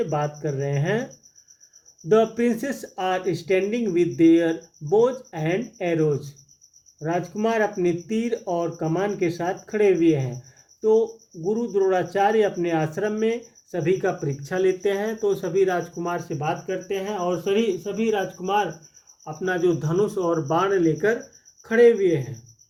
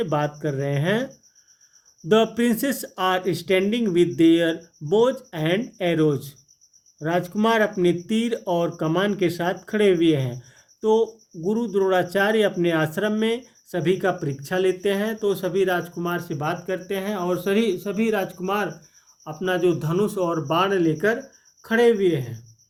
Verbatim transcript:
बात कर रहे हैं। The princess are standing with their Bhoj and arrows. राजकुमार अपने तीर और कमान के साथ खड़े हुए हैं। तो गुरु द्रोणाचार्य अपने आश्रम में सभी का परीक्षा लेते हैं। तो सभी राजकुमार से बात करते हैं और सभी सभी राजकुमार अपना जो धनुष और बाण लेकर खड़े हुए हैं।